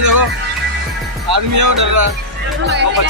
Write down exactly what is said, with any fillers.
देखो आदमी है डर रहा है।